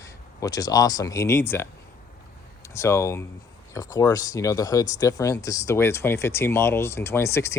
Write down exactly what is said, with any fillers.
which is awesome. He needs that. So, of course, you know, the hood's different. This is the way the twenty fifteen models and twenty sixteen